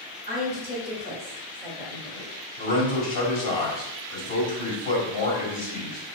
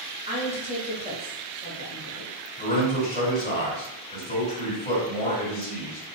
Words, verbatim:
I am to take your place, said Bettany. Lorenzo shut his eyes, as though to reflect more in his ease.